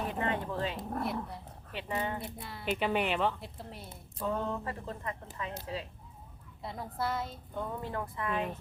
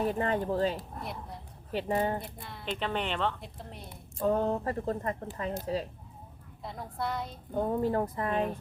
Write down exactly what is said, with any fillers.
เฮ็ดหน้าอยู่บ่เอ่ยเฮ็ดเลยเฮ็ดหน้าเฮ็ดหน้าเฮ็ดกับแม่บ่เฮ็ดกับแม่โอ้ใครเป็นคนไทยคนไทยให้เอ่ยกับน้องชายโอ้มีน้องชาย